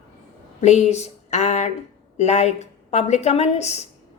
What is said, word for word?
Please add, like, public comments.